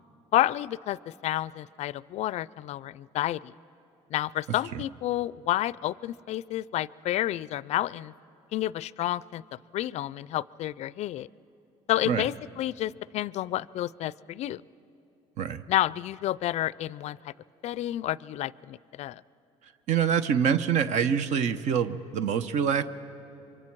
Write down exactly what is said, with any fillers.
Partly because the sounds and sight of water can lower anxiety. Now, for some अच्छा, people, wide open spaces like prairies or mountains can give a strong sense of freedom and help clear your head. So it right, basically just depends on what feels best for you. right. Now, do you feel better in one type of setting or do you like to mix it up? You know, now that you mention it, I usually feel the most relaxed